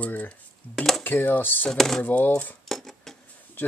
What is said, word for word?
Beat Chaos seven Revolve.